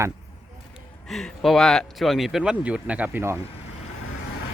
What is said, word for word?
เพราะว่าช่วงนี้เป็นวันหยุดนะครับพี่น้อง